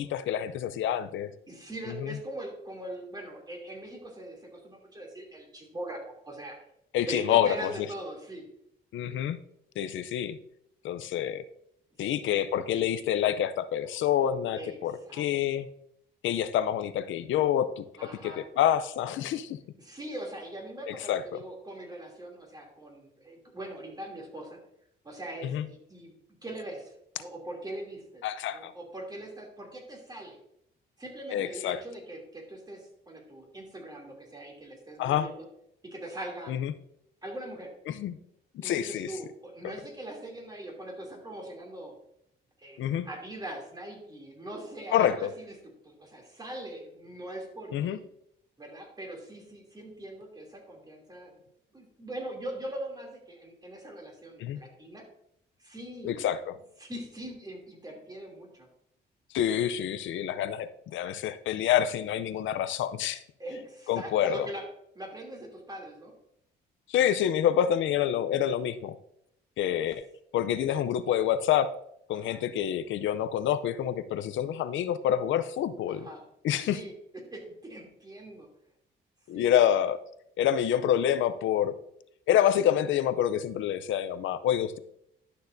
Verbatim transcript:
que la gente se hacía antes. Sí, uh-huh. es como el, como el bueno, en, en México se, se acostumbra mucho a decir el chismógrafo, o sea... El chismógrafo, sí. Todo, sí. Uh-huh. Sí, sí, sí. Entonces, sí, que por qué le diste like a esta persona, que por qué, que ella está más bonita que yo, tú, a ti qué te pasa. Sí, o sea, y a mí me pasa con mi relación, o sea, con, eh, bueno, ahorita mi esposa, o sea, es, uh-huh. y, y ¿qué le ves? O, o ¿por qué le viste? Exacto. O, o ¿por qué le está, por qué te sale? Simplemente Exacto. el hecho de que, que tú estés con tu Instagram, lo que sea, y que le estés viendo y que te salga uh-huh. alguna mujer. Sí, sí, tú, sí. No es de que la esté viendo ahí, o cuando tú estás promocionando eh, uh-huh. Adidas, Nike, no sé, algo así de tu, tu, o sea, sale, no es por uh-huh. ti, ¿verdad? Pero sí, sí, sí entiendo que esa confianza, pues, bueno, yo, yo lo veo más de que en, en esa relación uh-huh. latina, sí, Exacto. sí, sí, interfiere mucho. Sí, sí, sí, las ganas de, de a veces pelear si no hay ninguna razón. Exacto. Concuerdo. Porque la, la aprendes de tus padres, ¿no? Sí, sí, mis papás también eran lo, eran lo mismo. Que, porque tienes un grupo de WhatsApp con gente que, que yo no conozco. Y es como que, pero si son mis amigos para jugar fútbol. Ajá. Sí, te entiendo. Y era, era mi yo problema por... Era básicamente, yo me acuerdo que siempre le decía a mi mamá, oiga, usted